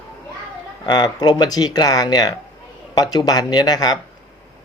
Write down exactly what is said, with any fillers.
กรมบัญชีกลางเนี่ยปัจจุบันนี้นะครับ